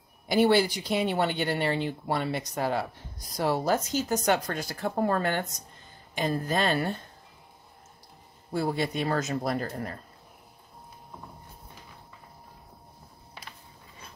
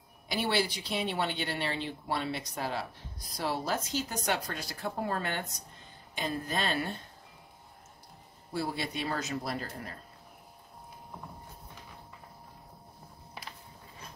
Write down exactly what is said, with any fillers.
any way that you can, you want to get in there and you want to mix that up. So let's heat this up for just a couple more minutes, and then we will get the immersion blender in there.